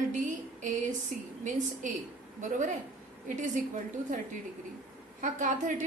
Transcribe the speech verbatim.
D A C means ए बरोबर आहे. It is equal to thirty degree. हा का थर्टी